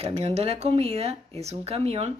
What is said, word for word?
Camión de la comida es un camión